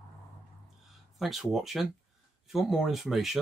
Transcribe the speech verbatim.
Thanks for watching. If you want more information,